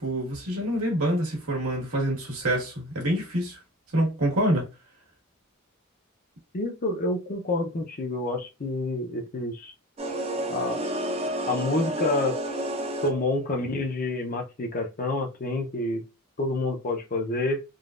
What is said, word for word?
você já não vê banda se formando, fazendo sucesso. É bem difícil. Você não concorda? Isso eu concordo contigo. Eu acho que esses, a, a música tomou um caminho de massificação, assim, que todo mundo pode fazer.